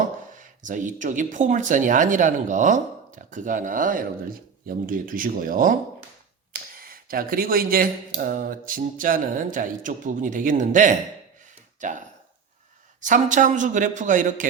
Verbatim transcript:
그래서 이쪽이 포물선이 아니라는 거. 자, 그거 하나 여러분들 염두에 두시고요. 자, 그리고 이제, 어, 진짜는, 자, 이쪽 부분이 되겠는데, 자, 삼 차 함수 그래프가 이렇게